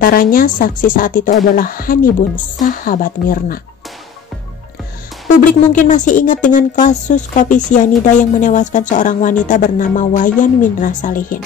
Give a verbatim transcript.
Taranya saksi saat itu adalah Hanibun, sahabat Mirna. Publik mungkin masih ingat dengan kasus kopi sianida yang menewaskan seorang wanita bernama Wayan Mirna Salihin.